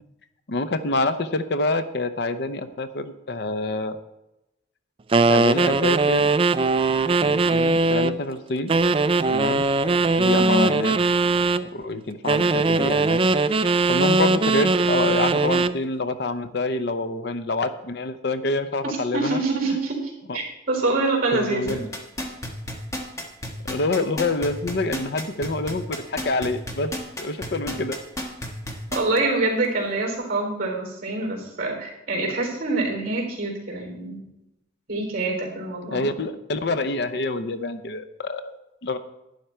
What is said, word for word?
المهم كانت مع نفس الشركة بقى كانت عايزاني أسافر آه كان عايزاني أسافر الصين. تمام. دي أنا يمكن في حوالي سنتين يعني. فالمهم برضه سافرت، آه، عارف طبعا الصين لغتها عاملة ازاي، لو لو قعدت من هنا للسنة الجاية مش هعرف أتعلمها. بس والله لغة لذيذة. لغة لغة لذيذة إن حد يكلمها قدامك وتضحكي عليه، بس مش أكتر من كده. والله بجد كان ليا صحاب من الصين، بس يعني تحس إن إن هي كيوت كده يعني، في كياتة في هي الموضوع. اللغة رقيقة، هي واليابان كده. لغة